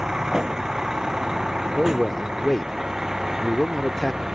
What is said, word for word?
Very well. Great. We will not attack